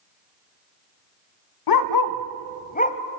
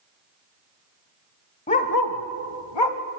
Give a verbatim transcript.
(no speech)